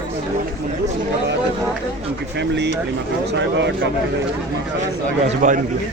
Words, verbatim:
मंजूर होने के बाद उनकी फैमिली